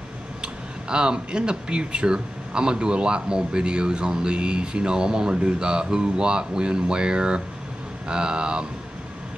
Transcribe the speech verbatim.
Um, in the future, I'm going to do a lot more videos on these. You know, I'm going to do the who, what, when, where. Um,